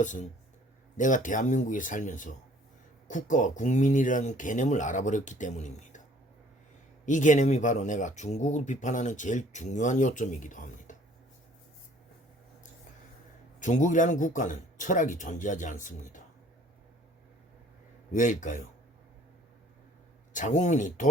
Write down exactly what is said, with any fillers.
것은 내가 대한민국에 살면서 국가와 국민이라는 개념을 알아버렸기 때문입니다. 이 개념이 바로 내가 중국을 비판하는 제일 중요한 요점이기도 합니다. 중국이라는 국가는 철학이 존재하지 않습니다. 왜일까요? 자국민이 도